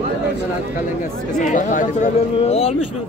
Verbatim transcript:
Olmuş mu?